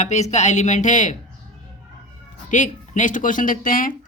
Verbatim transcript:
यहाँ पे इसका एलिमेंट है। ठीक, नेक्स्ट क्वेश्चन देखते हैं।